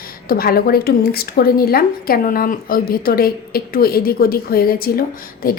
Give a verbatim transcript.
তো ভালো করে একটু মিক্সড করে নিলাম, কেননা ওই ভেতরে একটু এদিক ওদিক হয়ে গেছিলো। তো